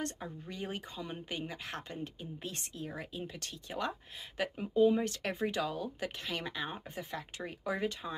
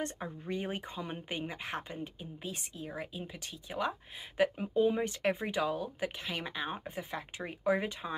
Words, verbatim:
was a really common thing that happened in this era in particular, that almost every doll that came out of the factory over time